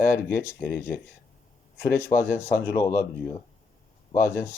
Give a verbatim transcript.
er geç gelecek. Süreç bazen sancılı olabiliyor. Bazen